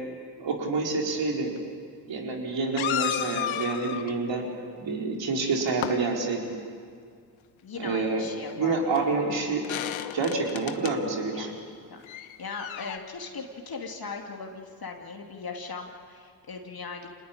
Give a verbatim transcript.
okumayı seçseydi, yeniden bir yeniden üniversite hayatı, yani bir yeniden bir ikinci kez hayata gelseydi. Yine aynı ee, işi yapar. Yine aynı işi gerçekten o kadar mı seviyorsun? Ya, ya e, keşke bir kere şahit olabilsen yeni bir yaşam e, dünyaya